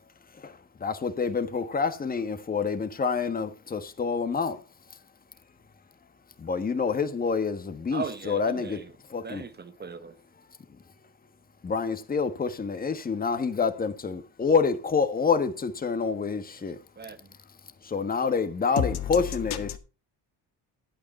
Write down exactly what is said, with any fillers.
That's what they've been procrastinating for. They've been trying to, to stall him out. But you know his lawyer is a beast, oh, yeah, so that nigga ain't, fucking... They ain't finna play it like. Brian Steele pushing the issue. Now he got them to audit, court ordered to turn over his shit. Right. So now they now they pushing the issue.